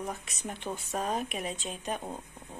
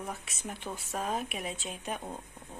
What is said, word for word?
Allah qismət olsa, gələcəkdə o